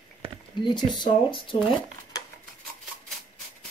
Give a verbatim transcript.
little salt to it.